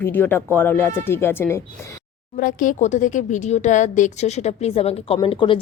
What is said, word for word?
ভিডিওটা করা বলে আচ্ছা ঠিক আছে নে। তোমরা কে কোথা থেকে ভিডিওটা দেখছো সেটা প্লিজ আমাকে কমেন্ট করে